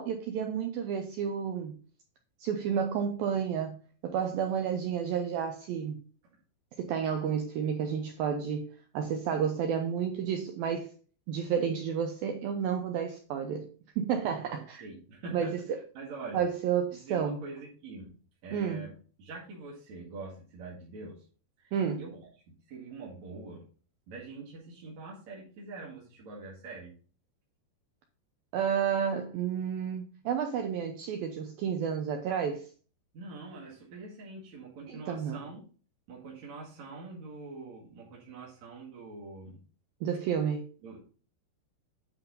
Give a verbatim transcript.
Eu queria muito ver se o, se o filme acompanha. Eu posso dar uma olhadinha já já se se tá em algum streaming que a gente pode acessar. Gostaria muito disso, mas diferente de você, eu não vou dar spoiler. Sim. Mas isso Mas olha, pode ser uma dizer uma opção. coisa aqui. Hum, É, já que você gosta de Cidade de Deus, eu hum. acho que seria uma boa da gente assistir então a série que fizeram. Você chegou a ver a série? Ah, hum, é uma série meio antiga, de uns quinze anos atrás? Não, ela é super recente, uma Então não, continuação, uma continuação do, uma continuação do, do filme. do